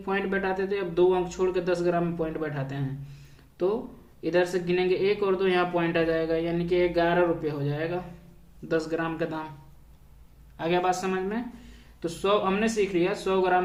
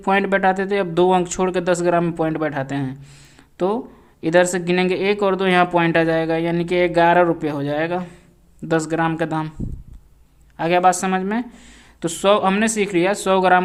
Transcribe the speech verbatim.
Point बैठाते थे, अब दो अंक छोड़ के दस ग्राम में पॉइंट बैठाते हैं। तो इधर से गिनेंगे एक और दो, यहाँ पॉइंट आ जाएगा, यानी कि ग्यारह रुपये हो जाएगा दस ग्राम का दाम। आ गया बात समझ में? तो सौ हमने सीख लिया सौ ग्राम